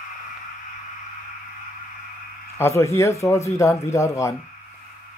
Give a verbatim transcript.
Also hier soll sie dann wieder dran.